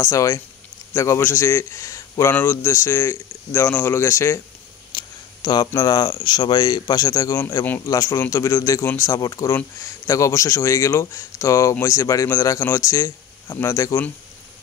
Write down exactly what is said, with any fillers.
আসা হয়। দেখো অবশেষে পুরানোর উদ্দেশ্যে দেওয়ানো হলো গ্যাসে। তো আপনারা সবাই পাশে থাকুন এবং লাস্ট পর্যন্ত ভিডিও দেখুন, সাপোর্ট করুন। দেখো অবশেষে হয়ে গেল। তো মহিষের বাড়ির মধ্যে রাখানো হচ্ছে, আপনারা দেখুন।